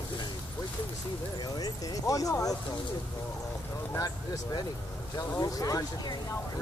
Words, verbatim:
Wait till you see this. Oh no, I've seen it. Not this many. I'm telling you, watch it.